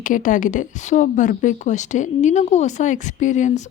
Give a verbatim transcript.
ticket ಆಗಿದೆ so ಬರಬೇಕು ಅಷ್ಟೇ ನಿನಗೂ ಹೊಸ ಎಕ್ಸ್ಪೀರಿಯೆನ್ಸ್